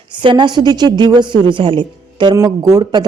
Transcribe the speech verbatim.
सणासुदीचे दिवस सुरू झालेत तर मग गोड पदार्थ